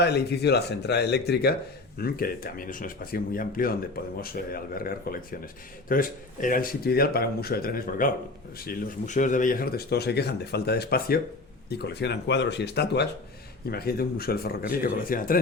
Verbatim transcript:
El edificio de la central eléctrica, que también es un espacio muy amplio donde podemos eh, albergar colecciones. Entonces, era el sitio ideal para un museo de trenes, porque claro, si los museos de Bellas Artes todos se quejan de falta de espacio y coleccionan cuadros y estatuas, imagínate un museo del ferrocarril sí, que colecciona trenes.